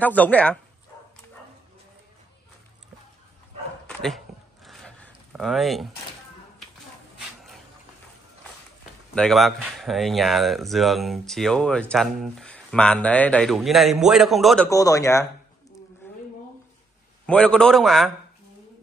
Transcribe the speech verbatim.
Thóc giống này à? Đi. Đấy. Đây các bác, đây, nhà giường, chiếu, chăn, màn đấy, đầy đủ như này thì muỗi nó không đốt được cô rồi nhỉ? Muỗi nó có đốt không ạ? À?